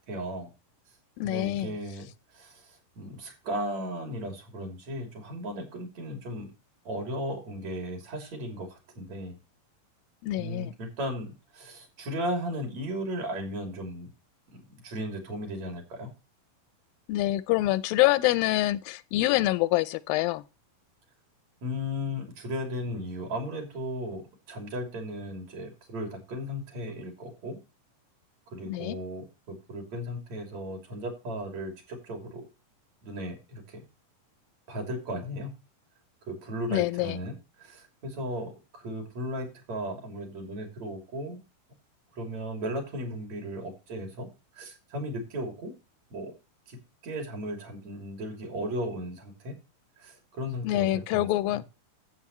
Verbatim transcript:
해요. 근데 네. 이게 음 습관이라서 그런지 좀 한 번에 끊기는 좀 어려운 게 사실인 것 같은데 음 네. 일단 줄여야 하는 이유를 알면 좀 음 줄이는 데 도움이 되지 않을까요? 네. 그러면 줄여야 되는 이유에는 뭐가 있을까요? 음 줄여야 되는 이유 아무래도 잠잘 때는 이제 불을 다 끈 상태일 거고 네. 그리고 그 불을 끈 상태에서 전자파를 직접적으로 눈에 이렇게 받을 거 아니에요, 그 블루라이트 네네. 하는. 그래서 그 블루라이트가 아무래도 눈에 들어오고 그러면 멜라토닌 분비를 억제해서 잠이 늦게 오고 뭐 깊게 잠을 잠들기 어려운 상태? 그런 상태가 네. 될 것 결국은 같거든요.